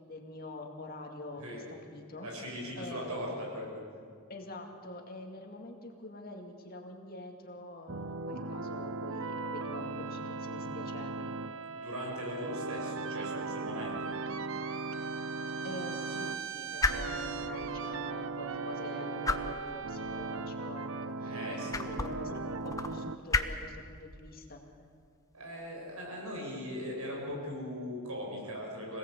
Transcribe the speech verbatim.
del mio orario Sì, stabilito. lasci vicino sulla torta e Ehm poi esatto, e nel momento in cui magari mi tiravo indietro, in quel caso poi avvenivano quelle situazioni spiacevoli. Durante il lavoro stesso, cioè sul sul momento? Ehm, sì, sì, perché c'erano un po' di cose a livello psicologico, ecco. Eh sì. Vediamo stare un po' più subdolo da questo punto di vista. Eh, a a noi e era un po' più "comica" tra virgole